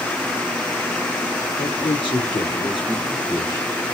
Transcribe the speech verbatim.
That once again was ridiculous.